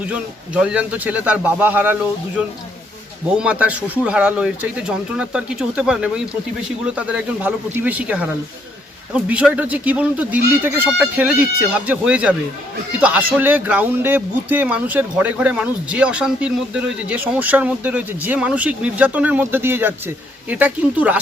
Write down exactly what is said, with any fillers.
দুজন জলজান্ত ছেলে তার বাবা হারালো, দুজন বৌমা তার শ্বশুর হারালো, এর চাইতে যন্ত্রণার তো আর কিছু হতে পারে না। এবং এই প্রতিবেশীগুলো তাদের একজন ভালো প্রতিবেশীকে হারালো। এখন বিষয়টা হচ্ছে কী বলুন তো, দিল্লি থেকে সবটা ঠেলে দিচ্ছে, ভাবছে হয়ে যাবে, কিন্তু আসলে গ্রাউন্ডে বুথে মানুষের ঘরে ঘরে মানুষ যে অশান্তির মধ্যে রয়েছে, যে সমস্যার মধ্যে রয়েছে, যে মানসিক নির্যাতনের মধ্যে দিয়ে যাচ্ছে, এটা কিন্তু